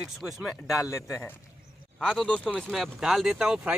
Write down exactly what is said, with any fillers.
को इसमें डाल लेते हैं। हाँ तो दोस्तों, मैं इसमें अब डाल देता हूँ फ्राई